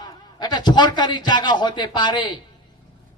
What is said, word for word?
একটা সরকারি জায়গা হতে পারে।